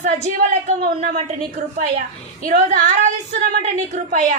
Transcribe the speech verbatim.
సజీవ లెక్కగా ఉన్నామంటే నీ కృప అయ్యా. ఈరోజు ఆరాధిస్తున్నామంటే నీ కృప అయ్యా.